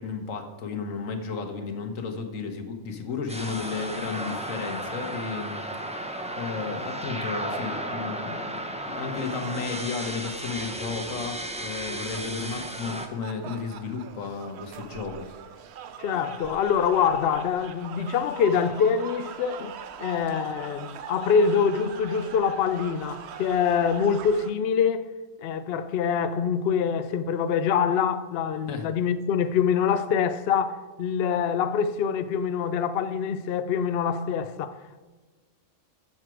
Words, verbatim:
un impatto. Io non ho mai giocato, quindi non te lo so dire. Sicu di sicuro ci sono delle grandi differenze. Ehm, ehm, appunto sì, mhmm, anche l'età media delle persone che gioca, ehm, vorrei vedere un attimo come come si sviluppa questo gioco. Certo, allora guarda, da- diciamo che dal tennis eh, ha preso giusto giusto la pallina, che è molto simile eh, perché comunque è sempre vabbè, gialla, la, la Eh, dimensione è più o meno la stessa, il- la pressione più o meno della pallina in sé è più o meno la stessa.